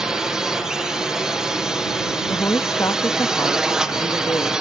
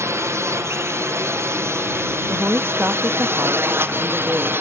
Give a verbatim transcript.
The voice stopped at the house and obeyed.